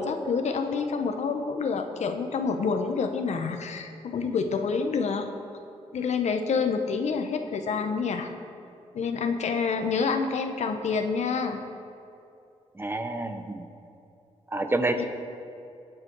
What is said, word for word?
các thứ để ông đi trong một hôm cũng được, kiểu như trong một buổi cũng được ấy mà. Ông đi buổi tối cũng được. Đi lên đấy chơi một tí là hết thời gian nhỉ. Đi lên ăn tre- nhớ ăn kem Tràng Tiền nha. À, ở trong đây